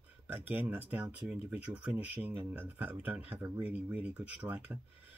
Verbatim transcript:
But again, that's down to individual finishing and, and the fact that we don't have a really, really good striker.